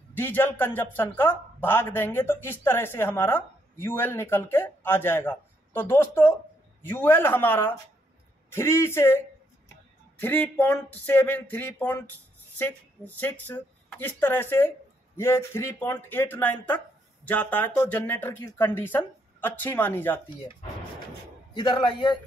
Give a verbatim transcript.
Diesel consumption का भाग देंगे तो इस तरह से हमारा यूएल निकल के आ जाएगा। तो दोस्तों यूएल हमारा थ्री से three point seven three point six इस तरह से ये थ्री पॉइंट एट नाइन तक जाता है, तो जनरेटर की कंडीशन अच्छी मानी जाती है। इधर लाइए।